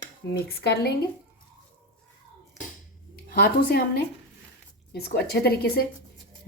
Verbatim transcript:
Mix कर लेंगे। हाथों से हमने इसको अच्छे तरीके से